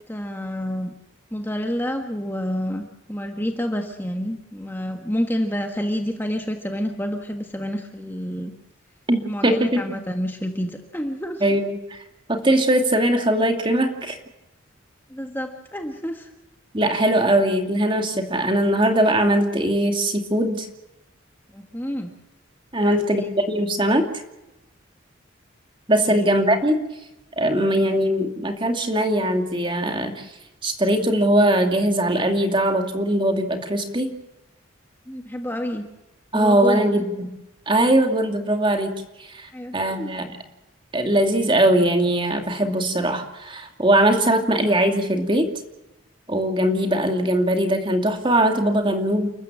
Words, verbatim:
موتزاريلا ومارجريتا بس يعني ممكن بخليه يضيف عليها شويه سبانخ برضو، بحب السبانخ في المعجنات عامه مش في البيتزا. ايوه حطي لي شويه سبانخ الله يكرمك. بالظبط. لا حلو قوي، بالهنا والشفا. انا النهارده بقى عملت ايه؟ سي فود. مم. عملت جمبري وسمك، بس الجمبري أم، يعني ما كانش ني عندي، آه، اشتريته اللي هو جاهز على القلي ده على طول، اللي هو بيبقى كريسبي. بحبه قوي. هو اه وانا جوه. جدا. ايوه برضه برافو عليكي. ايوه. آه لذيذ قوي يعني، بحبه الصراحة. وعملت سمك مقلي عادي في البيت، وجنبيه بقى الجمبري ده كان تحفة. وعملت بابا غنوج